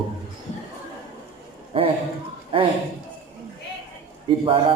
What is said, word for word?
Eh, eh, ibarat